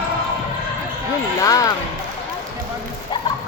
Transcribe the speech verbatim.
Yun lang.